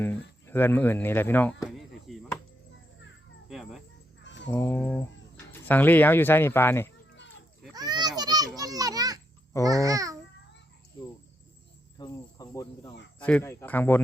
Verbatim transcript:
เพื่อนมื้ออื่นนี่แหละพี่น้องโอ้สังลี่เอาอยู่ไสนี่ปลานี่โอ้ดูข้างข้างบนพี่น้องซื้อข้างบน